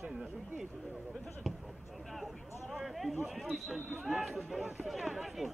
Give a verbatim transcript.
Du musst nicht, du musst, du musst,